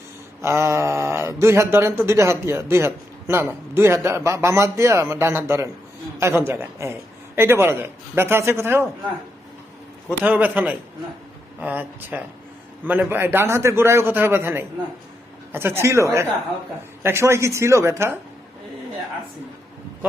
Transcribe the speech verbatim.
দুই হাত ধরেন তো, দুইটা হাত দিয়ে, দুই হাত না না দুই হাত বাম হাত দিয়ে ডান হাত ধরেন এখন জায়গায়, হ্যাঁ এইটা পড়া যায়। ব্যথা আছে কোথাও? কোথাও ব্যথা নাই? আচ্ছা, মানে ডান হাতের গোড়ায়ও কোথাও ব্যথা নেই? আচ্ছা, ছিল এক সময় কি ছিল ব্যথা?